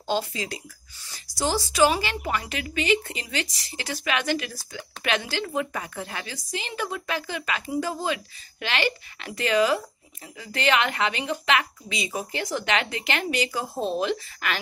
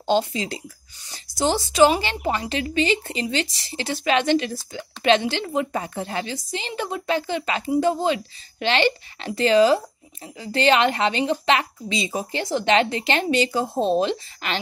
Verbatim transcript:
of feeding. So strong and pointed beak, in which it is present, it is present in woodpecker. Have you seen the woodpecker packing the wood, right? And there they are having a pack beak, okay, so that they can make a hole and